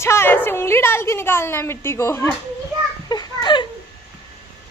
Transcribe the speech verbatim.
अच्छा ऐसे उंगली डाल के निकालना है मिट्टी को।